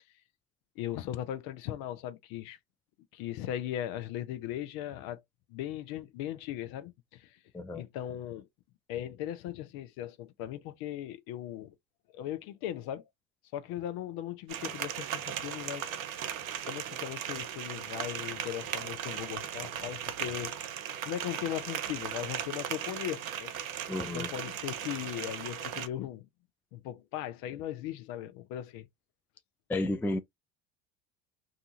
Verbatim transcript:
Eu sou católico tradicional, sabe? Que, que segue as leis da igreja a- bem, de- bem antigas, sabe? Aham. Então, é interessante, assim, esse assunto para mim, porque eu, eu meio que entendo, sabe? Só que eu ainda não, ainda não tive tempo de assistir esse filme, mas eu não sei também se esse filme vai me interessar muito, se eu vou gostar, sabe? Porque não é que é um tema sensível, mas é um tema que eu conheço, né? Então Uhum. pode ser que aí eu fique meio um pouco, pá, isso aí não existe, sabe? Uma coisa assim. É, ele vem